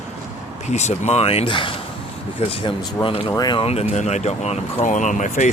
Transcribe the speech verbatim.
peace of mind because him's running around, and then I don't want him crawling on my face